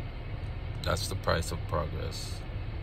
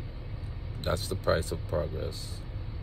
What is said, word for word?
That's the price of progress.